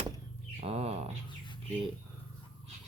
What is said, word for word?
Oh, okay.